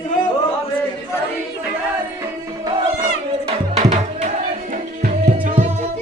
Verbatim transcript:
(no speech)